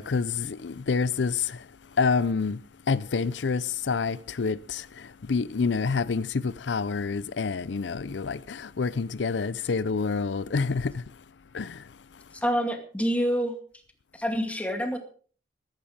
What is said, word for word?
because there's this um, adventurous side to it. Be you know having superpowers, and you know you're like working together to save the world. um, do you have you shared them with